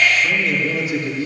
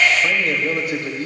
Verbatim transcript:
plenty of relatively